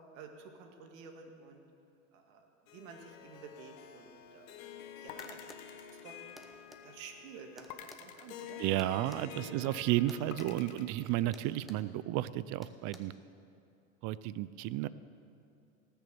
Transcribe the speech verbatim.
äh, zu kontrollieren und, äh, wie man sich eben bewegt und, äh, ja, das ist doch das Spiel, das macht man an, oder? Ja, das ist auf jeden Fall so und und ich meine natürlich, man beobachtet ja auch bei den heutigen Kindern